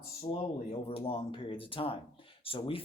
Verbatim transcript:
slowly over long periods of time. So we